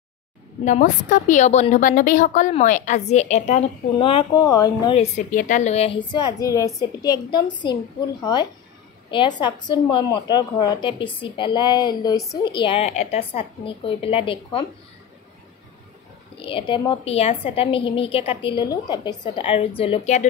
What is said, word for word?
নমস্কাৰ প্ৰিয় বন্ধু বান্ধৱীসকল, মই আজি এটা পুনৰ আকৌ অন্য ৰেচিপি এটা লৈ আহিছোঁ। আজি ৰেচিপিটি একদম সিম্পল হয়। এয়া চাওকচোন, মই মটৰ ঘৰতে পিচি পেলাই লৈছোঁ। ইয়াৰ এটা চাটনি কৰি পেলাই দেখুৱাম। ইয়াতে মই পিঁয়াজ এটা মিহি মিহিকৈ কাটি ল'লোঁ, তাৰপিছত আৰু জলকীয়া